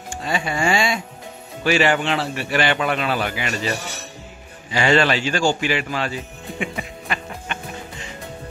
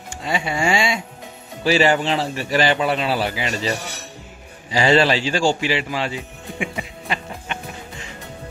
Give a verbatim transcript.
है कोई रैप गाना रैप वाला गाना ला घैंट जिहा, ਇਹੋ ਜਿਹਾ ਲਾਈ ਜਿਹਦੇ ਕਾਪੀਰਾਈਟ ਨਾ ਆ ਜੇ।